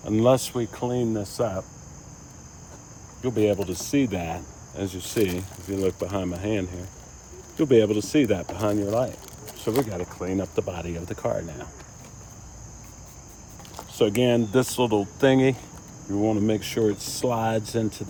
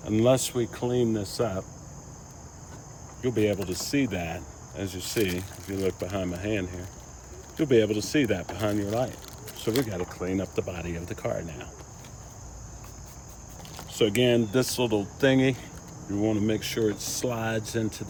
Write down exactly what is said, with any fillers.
unless we clean this up. You'll be able to see that, as you see, if you look behind my hand here, you'll be able to see that behind your light. So we got to clean up the body of the car now. So again, this little thingy, you want to make sure it slides into the